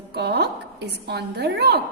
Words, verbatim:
Cock is on the rock.